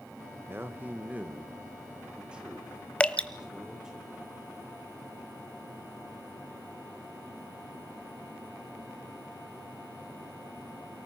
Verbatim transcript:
Now he knew the truth.